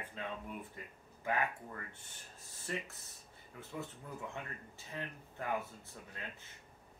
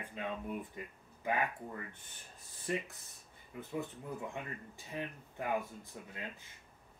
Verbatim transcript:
I've now moved it backwards six. It was supposed to move one hundred ten thousandths of an inch.